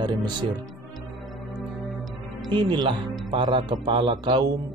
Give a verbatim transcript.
dari Mesir. Inilah para kepala kaum